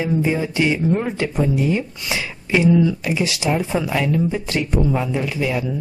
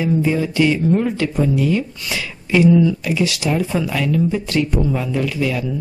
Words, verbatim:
wenn wir die Mülldeponie in Gestalt von einem Betrieb umwandelt werden.